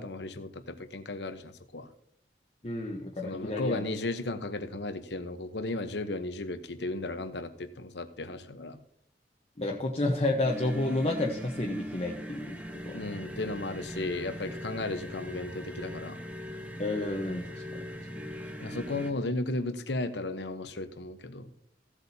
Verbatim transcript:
頭振り絞ったってやっぱ限界があるじゃん、そこは。うん、その向こうがにじゅうじかんかけて考えてきてるのをここで今じゅうびょうにじゅうびょう聞いてうんだらがんだらって言ってもさっていう話だから、だからこっちの与えた情報の中でしか整理できないっていう、うん、っていうのもあるし、やっぱり考える時間も限定的だから、うん、確かにそこをもう全力でぶつけ合えたらね面白いと思うけど、